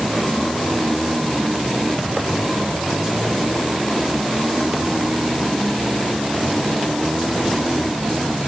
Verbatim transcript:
(no speech)